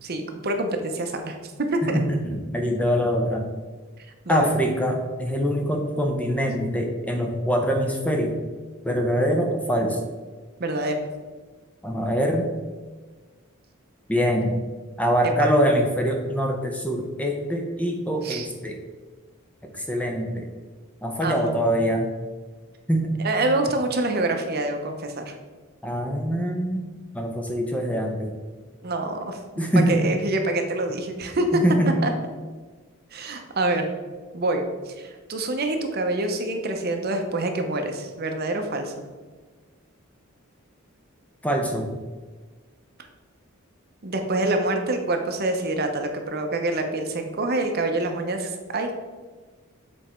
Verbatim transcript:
Sí, con pura competencia sana. Allí te va la otra. Dale. África es el único continente en los cuatro hemisferios. ¿Verdadero o falso? Verdadero. Vamos a ver. Bien. Abarca Epa. los hemisferios norte, sur, este y oeste. Excelente. ¿Han fallado Amo. todavía? A a mí me gusta mucho la geografía, debo confesar. Ah, no lo fuese dicho desde antes. No, ¿para qué, ¿para qué te lo dije? A ver, voy. Tus uñas y tu cabello siguen creciendo después de que mueres. ¿Verdadero o falso? Falso. Después de la muerte, el cuerpo se deshidrata, lo que provoca que la piel se encoja y el cabello y las uñas, ay,